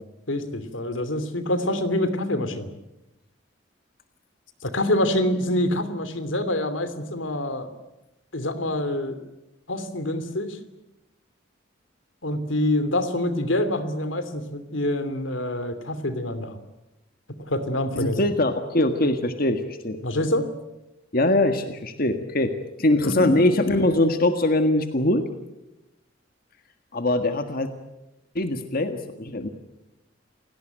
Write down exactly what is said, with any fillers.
Richtig, weil das ist, wie kannst du vorstellen, wie mit Kaffeemaschinen. Bei Kaffeemaschinen sind die Kaffeemaschinen selber ja meistens immer, ich sag mal, kostengünstig. Und die, das, womit die Geld machen, sind ja meistens mit ihren äh, Kaffeedingern da. Ich habe gerade den Namen vergessen. Filter, okay, okay, ich verstehe, ich verstehe. Verstehst du? Ja, ja, ich, ich verstehe, okay. Klingt interessant. Nee, ich habe mir mal so einen Staubsauger nämlich geholt. Aber der hat halt E-Display, das habe ich halt